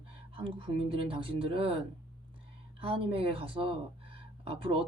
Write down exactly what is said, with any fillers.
한국 국민들인 당신들은 하나님에게 가서 앞으로